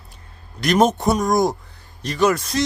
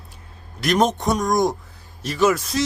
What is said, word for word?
리모컨으로 이걸 수입